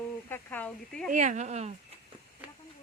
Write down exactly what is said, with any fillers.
kakao gitu ya? Iya, heeh.